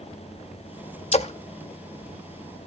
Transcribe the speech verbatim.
(no speech)